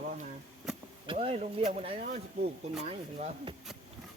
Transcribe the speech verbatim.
ว่าฮะเฮ้ยลงเบี้ยวันไหนเนาะจะปลูกต้นไม้ถึงวะ